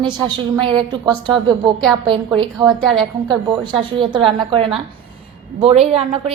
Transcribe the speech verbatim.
শাশুড়ি মায়ের একটু কষ্ট হবে বউকে আপ্যায়ন করে খাওয়াতে, আর এখনকার বউ শাশুড়ি তো রান্না করে না, বউরেই রান্না করে